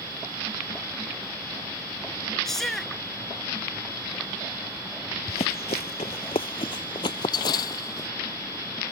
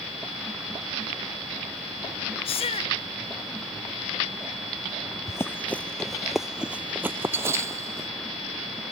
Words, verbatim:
(no speech)